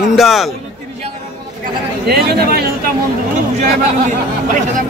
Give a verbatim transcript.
মুন্ডাল